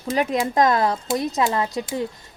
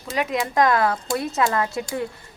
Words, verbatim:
పుల్లటి అంతా పోయి చాలా చెట్టు